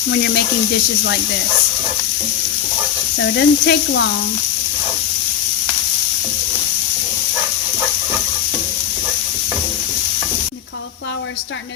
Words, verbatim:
when you're making dishes like this. So it doesn't take long. The cauliflower is starting to